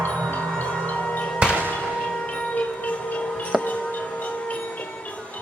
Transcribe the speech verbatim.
(no speech)